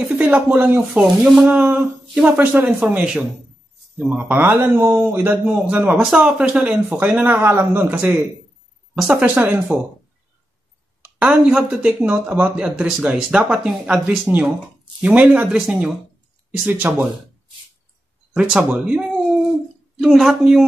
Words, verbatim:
I-fill up mo lang yung form, yung mga, yung mga personal information. Yung mga pangalan mo, edad mo, kung saan mo. Basta personal info. Kayo na nakakaalam nun kasi basta personal info. And you have to take note about the address, guys. Dapat yung address nyo, yung mailing address ninyo is reachable. Reachable. Yung, yung lahat yung